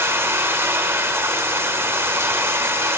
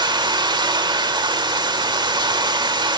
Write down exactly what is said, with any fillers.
(no speech)